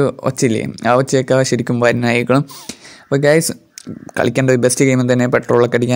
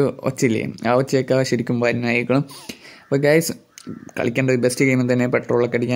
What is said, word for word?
ഒച്ചില്ലേ, ആ ഒച്ചയൊക്കെ ശരിക്കും വരുന്നതായിരിക്കണം. അപ്പോൾ ഗൈസ് കളിക്കേണ്ട ഒരു ബെസ്റ്റ് ഗെയിം തന്നെ പെട്രോളൊക്കെ അടിക്കാൻ